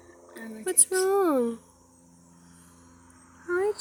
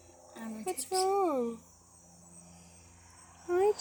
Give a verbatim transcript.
What's wrong? Hi,